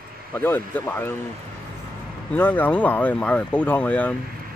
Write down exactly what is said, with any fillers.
或者我哋唔識買咯。點解有好話我哋買嚟煲湯嘅啫？